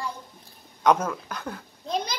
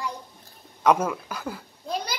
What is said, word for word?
আপনার